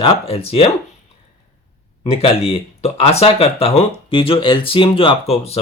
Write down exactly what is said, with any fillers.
आप एलसीएम निकालिए। तो आशा करता हूं कि जो एलसीएम जो आपको